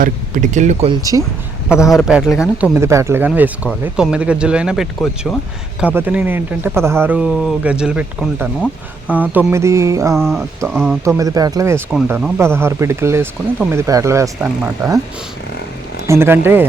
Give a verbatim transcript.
ఆరు పిడికిళ్ళు కొలిచి పదహారు పేటలు కానీ తొమ్మిది పేటలు కానీ వేసుకోవాలి. తొమ్మిది గజ్జలు అయినా పెట్టుకోవచ్చు, కాకపోతే నేను ఏంటంటే పదహారు గజ్జలు పెట్టుకుంటాను. తొమ్మిది తొమ్మిది పేటలు వేసుకుంటాను. పదహారు పిడికిళ్ళు వేసుకుని తొమ్మిది పేటలు వేస్తాను అన్నమాట. ఎందుకంటే